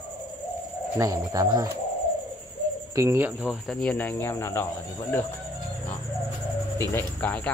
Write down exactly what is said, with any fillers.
Nẻ một tám hai. Kinh nghiệm thôi, tất nhiên là anh em nào đỏ thì vẫn được. Đó. Tỷ lệ cái cao.